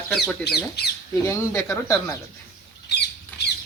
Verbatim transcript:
ಆಕಾರ ಕೊಟ್ಟಿದ್ದಾನೆ. ಈಗ ಹೆಂಗೆ ಬೇಕಾದ್ರೂ ಟರ್ನ್ ಆಗುತ್ತೆ.